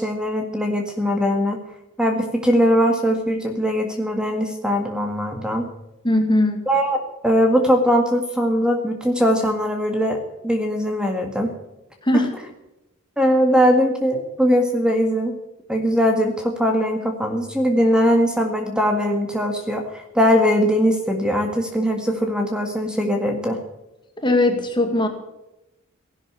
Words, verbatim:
şeyleri dile getirmelerini veya bir fikirleri varsa özgürce dile getirmelerini isterdim onlardan. Hı hı. Ve bu toplantının sonunda bütün çalışanlara böyle bir gün izin verirdim. Derdim ki bugün size izin ve güzelce bir toparlayın kafanızı. Çünkü dinlenen insan bence daha verimli çalışıyor. Değer verildiğini hissediyor. Ertesi gün hepsi full motivasyon işe gelirdi. Evet, çok mantıklı.